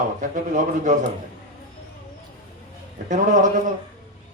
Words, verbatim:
Secretary government ഉദ്യോഗസ്ഥരല്ലേ. ഇതൊക്കെ ഇവിടെ നടക്കുന്നത്.